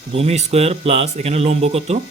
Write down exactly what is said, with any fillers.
ভূমি square plus এখানে লম্ব কত